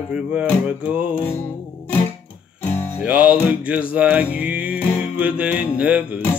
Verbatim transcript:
everywhere I go. They all look just like you, but they never